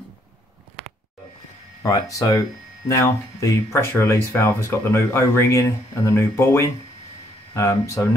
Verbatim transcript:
Right, so now the pressure release valve has got the new O-ring in and the new ball in. Um, so